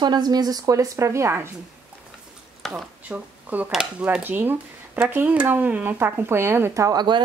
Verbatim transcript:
foram as minhas escolhas para viagem. Ó, deixa eu colocar aqui do ladinho. Pra quem não, não tá acompanhando e tal, agora